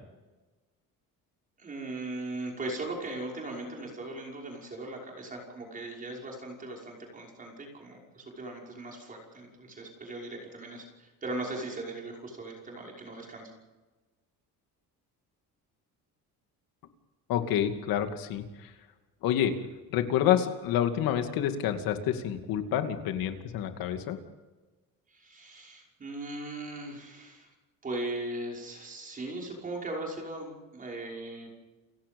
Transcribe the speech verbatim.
Mm, pues solo que últimamente me está doliendo demasiado la cabeza, como que ya es bastante, bastante constante y como pues últimamente es más fuerte, entonces pues yo diría que también eso, pero no sé si se derive justo del tema de que no descanso. Ok, claro que sí. Oye, ¿recuerdas la última vez que descansaste sin culpa ni pendientes en la cabeza? Mm, pues sí, supongo que habrá sido, eh